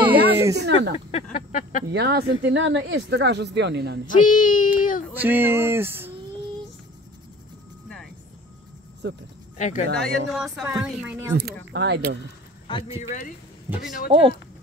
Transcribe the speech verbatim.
Jasën ti nana. Jasën ti nana, ish të ka shostjoni nana. Cheese! Cheese! Nice. Super. E good. Now you know somebody. Hi, Dove. Are you ready? Let me know what time.